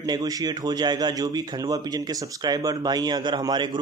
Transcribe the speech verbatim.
Negotiate हो जाएगा। जो भी खंडवा पिजन के सब्सक्राइबर भाई हैं, अगर हमारे ग्रुप